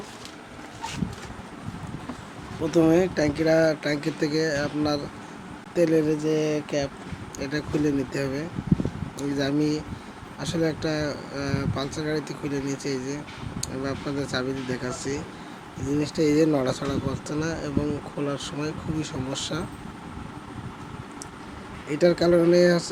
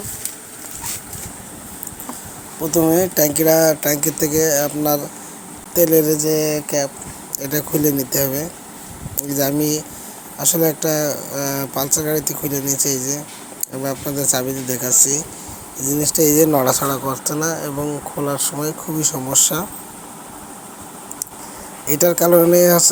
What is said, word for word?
প্রথমে ট্যাঙ্কিটা ট্যাঙ্কির থেকে আপনার তেলের যে ক্যাপ এটা খুলে নিতে হবে। এই যে আমি আসলে একটা পালসার গাড়িতে খুলে নিয়েছি। এই যে আমি আপনাদের চাবিতে দেখাচ্ছি। এই জিনিসটা এই যে নড়াচড়া করছে না এবং খোলার সময় খুবই সমস্যা। এটার কারণে